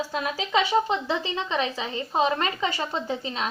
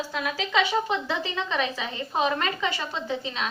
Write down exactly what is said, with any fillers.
असताना ते कशा पद्धतीने करायचं आहे, फॉर्मॅट कशा पद्धतीने